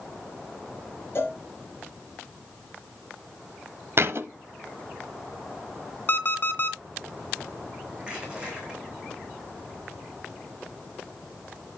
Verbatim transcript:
(no speech)